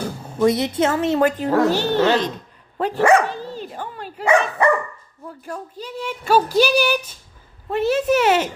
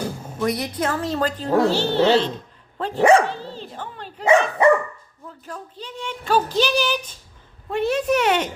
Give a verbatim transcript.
Will you tell me what you need? What do you need? Oh my goodness. Well, go get it. Go get it. What is it?